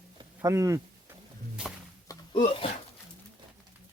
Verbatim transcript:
한, 으